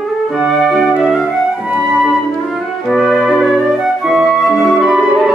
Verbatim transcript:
(no speech)